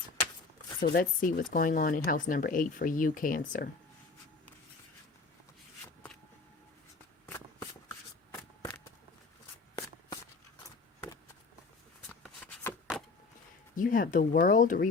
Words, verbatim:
So let's see what's going on in house number eight for you, Cancer. You have the World